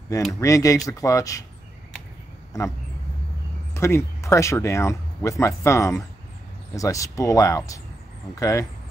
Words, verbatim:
Then re-engage the clutch, and I'm putting pressure down with my thumb as I spool out, okay?